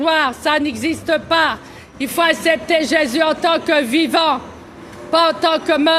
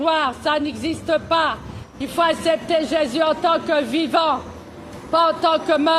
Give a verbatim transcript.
Ça n'existe pas. Il faut accepter Jésus en tant que vivant, pas en tant que mort.